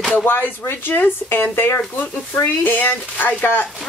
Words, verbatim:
the Wise Ridges, and they are gluten-free. And I got